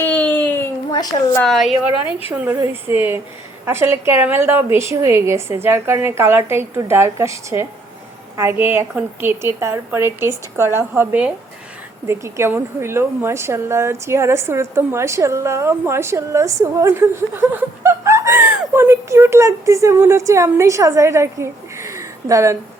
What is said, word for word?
মাশাআল্লাহ এবার অনেক সুন্দর হয়েছে। আসলে ক্যারামেল দাও বেশি হয়ে গেছে, যার কারণে কালারটা একটু ডার্ক আসছে। আগে এখন কেটে তারপরে টেস্ট করা হবে, দেখি কেমন হইলো। মাশাআল্লাহ চেহারা সুরত তো মাশাআল্লাহ মাশাআল্লাহ সুবহানাল্লাহ, অনেক কিউট লাগতেছে, মনে হচ্ছে এমনি সাজায় রাখি। দাঁড়ান।